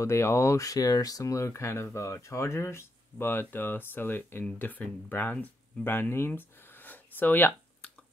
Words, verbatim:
They all share similar kind of uh, chargers, but uh, sell it in different brands, brand names. So yeah,